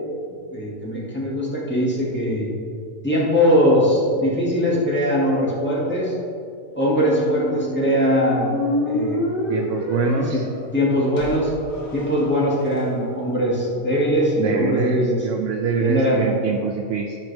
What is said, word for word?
eh, que me que me gusta, que dice que: "Tiempos difíciles crean hombres fuertes, hombres fuertes crean, eh, Tiempos sí, buenos, tiempos buenos, tiempos buenos crean hombres débiles y hombres débiles débiles y se hombres débiles crean generan tiempos difíciles.